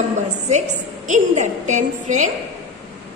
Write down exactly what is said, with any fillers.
number six in the tenth frame.